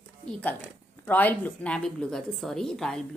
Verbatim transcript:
ఈ colour royal blue, navy blue కాదు sorry royal blue.